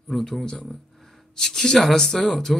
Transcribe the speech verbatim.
그런 동영상을. 시키지 않았어요.